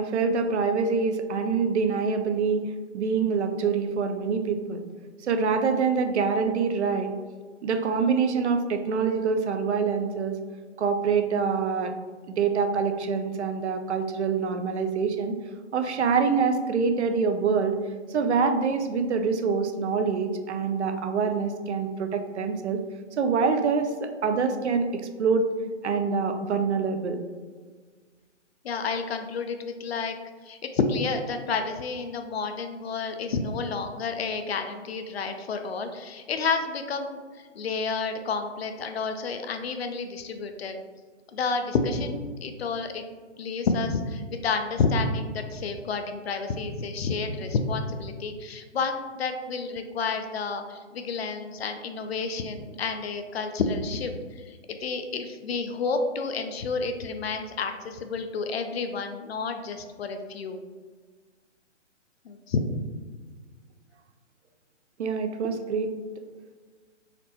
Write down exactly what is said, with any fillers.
I felt the privacy is undeniably being a luxury for many people. So rather than the guaranteed right, the combination of technological surveillances, corporate uh, data collections, and the cultural normalization of sharing has created a world so where those with the resource, knowledge, and uh, awareness can protect themselves. So while those others can exploit and uh, vulnerable. Yeah, I'll conclude it with like it's clear that privacy in the modern world is no longer a guaranteed right for all. It has become layered, complex, and also unevenly distributed. The discussion it all it leaves us with the understanding that safeguarding privacy is a shared responsibility, one that will require the vigilance and innovation and a cultural shift. It, i- if we hope to ensure it remains accessible to everyone, not just for a few. I would say. Yeah, it was great